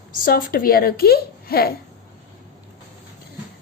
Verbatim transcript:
Software की है।